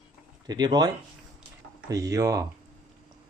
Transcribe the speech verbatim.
เสร็จเรียบร้อยไอ้ย่อ